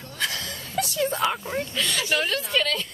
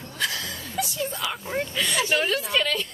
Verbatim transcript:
She's awkward. No, just kidding.